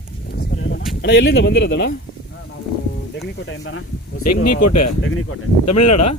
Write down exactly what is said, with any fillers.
ಅಣ್ಣ ಎಲ್ಲಿಂದ ಬಂದಿರೋದಣ್ಣ? ನಾವು ಡೆಗ್ನಿಕೋಟೆಯಿಂದಣ್ಣ. ಡೆಗ್ನಿಕೋಟೆ ಡೆಗ್ನಿಕೋಟೆ ತಮಿಳ್ನಾಡ?